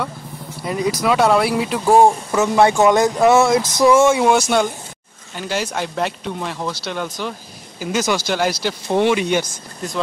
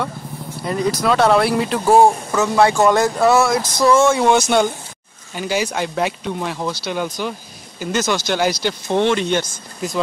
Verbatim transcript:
and it's not allowing me to go from my college. Oh, it's so emotional. And guys, I back to my hostel also. In this hostel I stay four years. This was